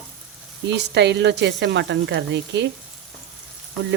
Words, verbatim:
ఈ స్టైల్లో చేసే మటన్ కర్రీకి ఉల్లి